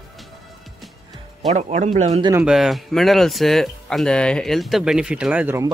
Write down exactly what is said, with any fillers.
உட உடம்புல வந்து நம்ம மினரல்ஸு அந்த ஹெல்த் பெனிஃபிட்டெல்லாம் இது ரொம்ப